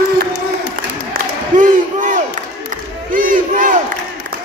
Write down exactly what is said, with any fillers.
Viva! Viva!